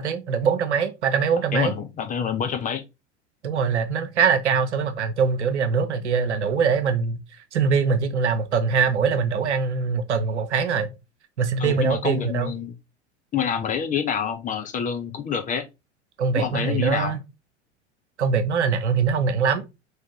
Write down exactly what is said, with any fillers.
tiếng được bốn trăm mấy, ba trăm mấy, bốn trăm mấy. ba tiếng là bốn trăm mấy. Đúng rồi, là nó khá là cao so với mặt bằng chung, kiểu đi làm nước này kia là đủ để mình, sinh viên mình chỉ cần làm một tuần hai buổi là mình đủ ăn một tuần một, một tháng rồi. Mà sinh viên ừ, mình đâu có tiền gì đâu. Mà làm ở đấy như thế nào mà sơ lương cũng được đấy. Công việc nó thì nó, công việc nó là nặng thì nó không nặng lắm,